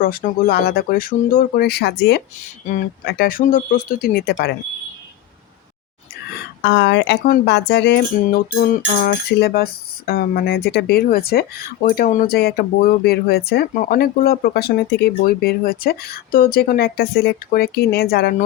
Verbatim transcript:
প্রশ্নগুলো আলাদা করে সুন্দর করে সাজিয়ে একটা সুন্দর প্রস্তুতি নিতে পারেন। আর এখন বাজারে নতুন সিলেবাস মানে যেটা বের হয়েছে ওইটা অনুযায়ী একটা বইও বের হয়েছে, অনেকগুলো প্রকাশনী থেকেই বই বের হয়েছে। তো যে কোনো একটা সিলেক্ট করে কিনে যারা